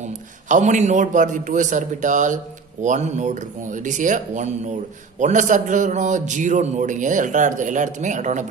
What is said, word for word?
How many nodes are the two s orbital? One node இருக்கும். It is a one node. one s orbital zero node. எல்லா இடத்துலயுமே electron